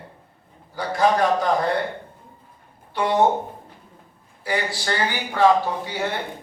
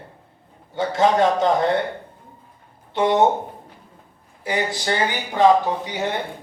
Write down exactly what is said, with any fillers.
रखा जाता है तो एक श्रेणी प्राप्त होती है